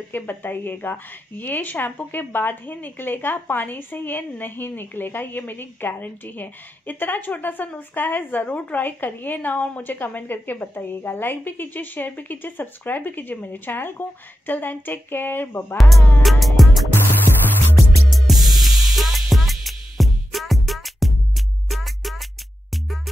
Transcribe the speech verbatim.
के बताइएगा। ये शैम्पू के बाद ही निकलेगा, पानी से ये नहीं निकलेगा, ये मेरी गारंटी है। इतना छोटा सा नुस्खा है, ज़रूर ट्राई करिए ना और मुझे कमेंट करके बताइएगा। लाइक भी कीजिए, शेयर भी कीजिए, सब्सक्राइब भी कीजिए मेरे चैनल को। Till then take care, bye bye.